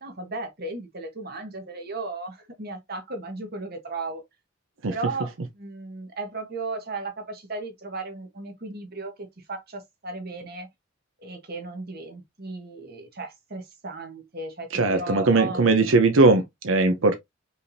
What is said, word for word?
No vabbè, prenditele, tu mangiatele, io mi attacco e mangio quello che trovo. Però, mhmm, è proprio cioè la capacità di trovare un un equilibrio che ti faccia stare bene e che non diventi, cioè stressante, cioè ti Certo, ma come come dicevi tu è impor